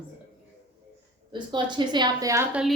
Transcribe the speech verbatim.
तो इसको अच्छे से आप तैयार कर लीजिए।